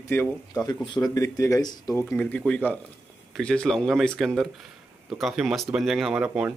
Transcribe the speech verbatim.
दिखती है वो काफ़ी खूबसूरत भी दिखती है गाइस। तो मिल की कोई का फिशेस लाऊंगा मैं इसके अंदर, तो काफ़ी मस्त बन जाएंगे हमारा पॉन्ड।